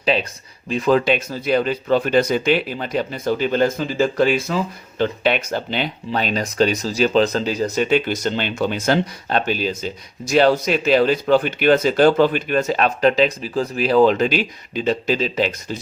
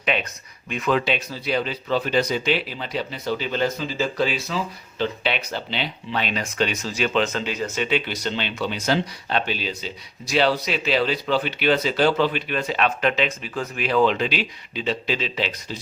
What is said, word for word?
Tax. Before ટેક્સનું જે average profit હશે તે એમાંથી આપણે સૌથી પહેલાં શું ડિડક્ટ કરીશું તો ટેક્સ આપણે માઇનસ કરીશું. જે પર્સન્ટેજ હશે તે ક્વેશ્ચનમાં ઇન્ફોર્મેશન આપેલી હશે. જે આવશે તે એવરેજ પ્રોફિટ કહેવાશે. કયો પ્રોફિટ કહેવાશે? After tax, because we have already deducted tax.